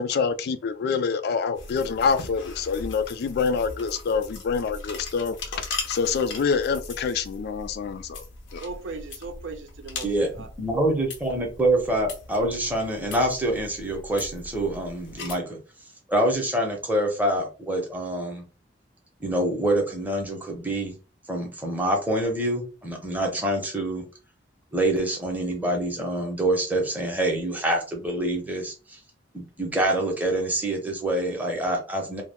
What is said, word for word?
We try to keep it really uh, building off of it. So, you know, because you bring out good stuff, we bring out good stuff. So, so it's real edification, you know what I'm saying? So, all praises, all praises to the Most. Yeah, I was just trying to clarify. I was just trying to, and I'll still answer your question too, um, Jamaica. But I was just trying to clarify what, um, you know, where the conundrum could be from from my point of view. I'm not, I'm not trying to lay this on anybody's um, doorstep saying, hey, you have to believe this. You got to look at it and see it this way. Like I, I've, ne-